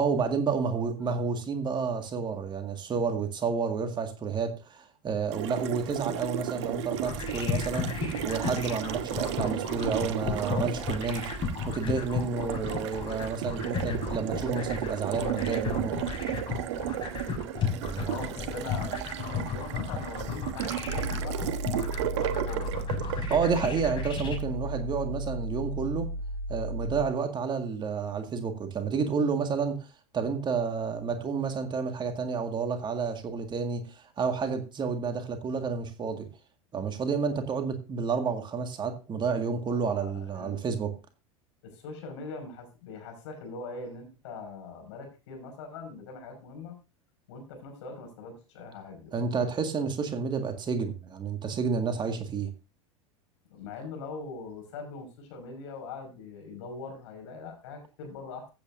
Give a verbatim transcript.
اه وبعدين بقوا مهو- مهووسين بقى صور، يعني الصور ويتصور ويرفع ستوريهات. آه ولا وتزعل قوي مثلا لو انت رفعت ستوري مثلا وحد ما عملكش لايك على الستوري او ما عملش كومنت، وتتضايق منه، ويبقى مثلا ممكن لما تشوفه مثلا تبقى زعلان ومتضايق منه. اه بس انا رفع تفاصيل معينه ما بحبش اشوفها. اه دي حقيقة. يعني انت مثلا ممكن واحد بيقعد مثلا اليوم كله آه، بيضيع الوقت على ال- على الفيسبوك، لما تيجي تقول له مثلا طب انت ما تقوم مثلا تعمل حاجة تانية او دور لك على شغل تاني او حاجة تزود بيها دخلك، يقول لك انا مش فاضي. لو مش فاضي، اما انت بتقعد بال- بالاربع والخمس ساعات مضيع اليوم كله على هو ال- على ال- الفيسبوك. السوشيال ميديا محس... بيحسسك اللي هو ايه، ان انت بقالك كتير مثلا بتعمل حاجات مهمه وانت في نفس الوقت ما استفدتش اي حاجه دي. انت هتحس ان السوشيال ميديا بقت سجن، يعني انت سجن الناس عايشة فيه. مع انه لو ساب من السوشيال ميديا وقعد يدور هيلاقي لا في حاجات كتير بره احسن.